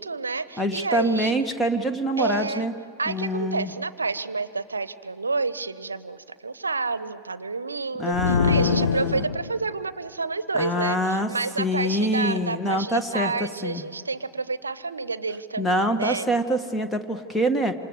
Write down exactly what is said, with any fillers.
né, Ah, e aí justamente, cai no Dia dos Namorados, é, né? aí que acontece, Hum. na parte mais da tarde pra noite, eles já vão estar cansados, vão estar dormindo, aí a gente aproveita Ah. pra fazer alguma coisa só nós dois, né. Ah, Mas na parte da da sim. Não, parte tá da certo tarde, a assim. gente tem que aproveitar a família deles também, Não, tá né. certo assim, até porque, né?